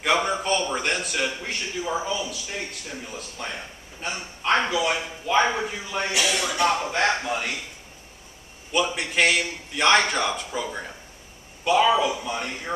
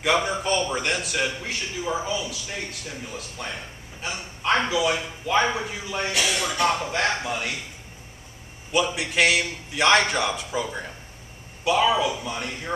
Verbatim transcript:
Governor Culver then said we should do our own state stimulus plan. And I'm going, why would you lay over top of that money what became the I Jobs program? Borrowed money here